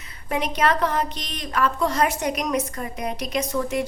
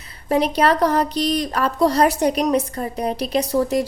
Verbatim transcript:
मैंने क्या कहा कि आपको हर सेकंड मिस करते हैं, ठीक है, सोते